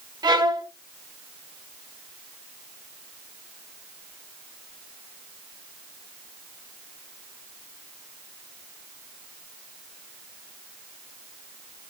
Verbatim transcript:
(no speech)